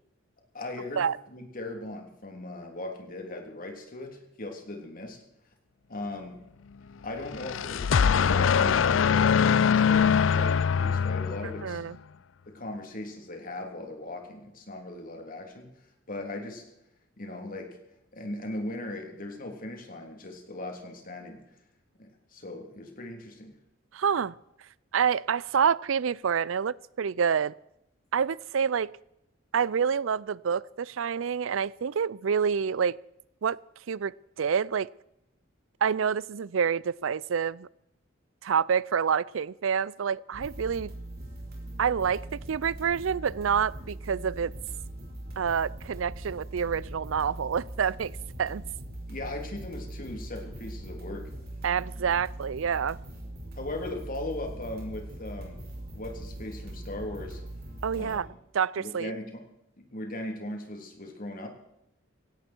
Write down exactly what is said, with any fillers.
I heard that Garrett Blunt from uh, Walking Dead had the rights to it. He also did The Mist. Um, I don't know if a lot of it's the conversations they have while they're walking. It's not really a lot of action, but I just, you know, like, and, and the winner, there's no finish line. It's just the last one standing. So it was pretty interesting. Huh. I I saw a preview for it and it looks pretty good. I would say like I really love the book The Shining, and I think it really like what Kubrick did, like I know this is a very divisive topic for a lot of King fans, but like I really I like the Kubrick version, but not because of its uh, connection with the original novel, if that makes sense. Yeah, I treat them as two separate pieces of work. Exactly, yeah. However, the follow-up um, with um, what's-his-face from Star Wars. Oh, yeah, um, Doctor Sleep. Danny, where Danny Torrance was, was grown up.